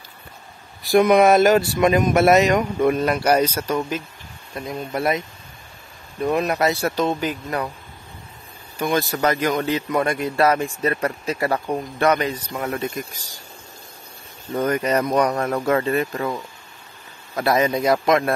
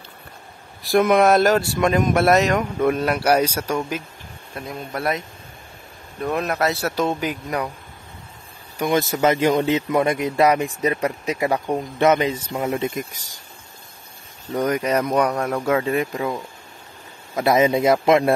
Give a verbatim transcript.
So mga lods, mo nimong balay oh, doon lang kayo sa tubig. Kanimong balay. Doon lang kayo sa tubig no. Tungod sa bagyong Odette mo nag-damage dire perti kada kong damage mga lodi kicks. Loy kaya mo ang lugar dire pero padayon na gyapon na